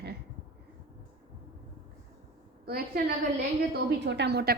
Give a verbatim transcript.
है। तो एक्शन अगर लेंगे तो भी छोटा मोटा